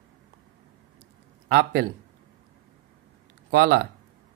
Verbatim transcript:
Apple, কলা।